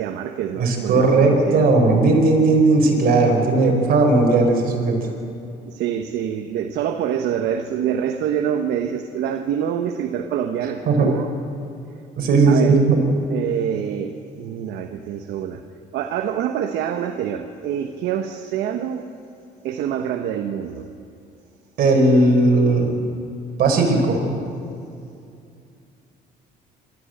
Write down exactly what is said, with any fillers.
Márquez, ¿no? Es Bueno, conocido. correcto. Din, din, din, din, sí, claro. Tiene fama mundial ese sujeto. Sí, sí, de- solo por eso, de resto, de resto yo no me dices, "Da- dime un escritor colombiano". No. Sí, sí, A ver, sí. eh, mm, a ver, yo pienso una. Ah, ah, no, una parecida a una anterior. Eh, ¿qué océano es el más grande del mundo? El Pacífico.